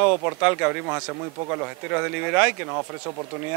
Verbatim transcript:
nuevo portal que abrimos hace muy poco a los esteros de Liberá y que nos ofrece oportunidad